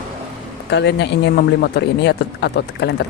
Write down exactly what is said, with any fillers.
kalian yang ingin membeli motor ini atau atau kalian tertarik